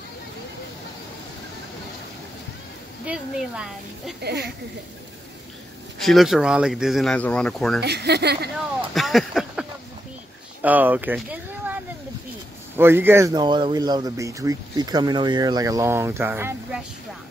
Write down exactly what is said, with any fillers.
Disneyland. She looks around like Disneyland's around the corner. No, I was thinking of the beach. Oh, okay. Disneyland and the beach. Well, you guys know that we love the beach. We be coming over here like a long time. And restaurants.